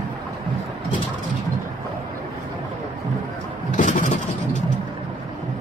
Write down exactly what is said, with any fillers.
(no speech)